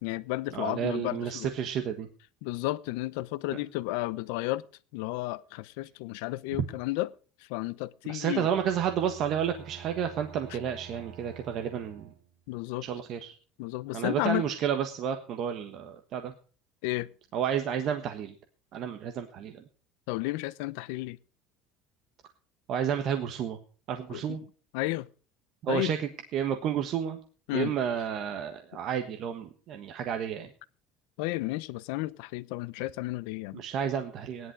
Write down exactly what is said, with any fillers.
يعني برد في اه، اللي هي العظم، برد من في الصيف للشتا دي. بالظبط، ان انت الفترة دي بتبقى بتغيرت اللي هو خففت ومش عارف ايه والكلام ده، فانت بس انت بتيجي. طالما كذا حد بص عليها وقال لك مفيش حاجه، فانت ما تقلقش يعني، كده كده غالبا ان شاء الله بالظبط. خير. بالظبط بس انا انت دلوقتي عندي عملت مشكله بس بقى في موضوع ال- بتاع ده. ايه؟ هو عايز عايز نعمل تحليل. انا م- عايز اعمل تحليل انا. طب ليه مش عايز تعمل تحليل ليه؟ هو عايز يعمل تحليل جرثومه. عارف الجرثومه؟ ايوه. هو ايوه. شاكك يا اما تكون جرثومه، يا امم. اما عادي اللي هو يعني حاجه عاديه يعني. طيب ماشي، بس اعمل تحليل. طب انت مش عايز تعمله ليه يعني؟ مش عايز اعمل تحليل.